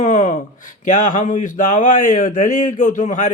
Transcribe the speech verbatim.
क्या हम इस दावा दलील को तुम्हारे